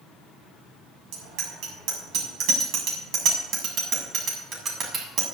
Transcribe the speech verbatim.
(no speech)